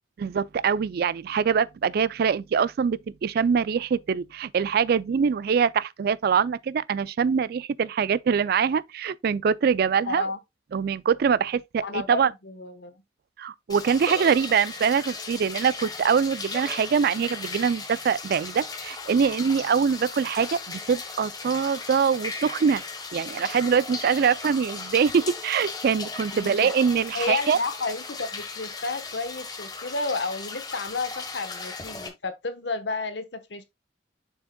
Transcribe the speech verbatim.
بالظبط قوي. يعني الحاجه بقى بتبقى جايه بخير، انت اصلا بتبقي شامه ريحه ال- الحاجه دي من وهي تحت وهي طالعه لنا كده، انا شامه ريحه الحاجات اللي معاها من كتر جمالها اه ومن كتر ما بحس انا ايه طبعا. برضو. وكان في حاجه غريبه انا مش لها تفسير، ان انا كنت اول ما تجيب لنا حاجه، مع ان هي كانت بتجي لنا من مسافه بعيده، اني اني اول ما باكل حاجه بتبقى طازه وسخنه. يعني انا لحد دلوقتي مش قادره افهم هي ازاي. كان كنت هي بلاقي ان الحاجه. متهيألي بقى حبيبتي كانت بتلفها كويس وكده، او لسه عاملاها صح قبل ما تيجي، فبتفضل بقى لسه فريش.